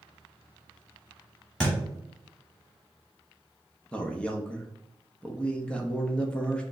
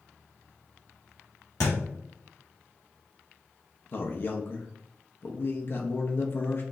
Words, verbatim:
Or younger, but we ain't got more than enough for our